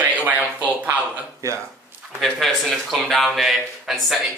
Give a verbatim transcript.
straight away on full power. Yeah. The person had come down here and set it